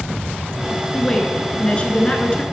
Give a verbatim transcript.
Wait, Neshi did not return.